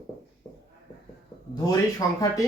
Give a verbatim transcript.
ধরি সংখ্যাটি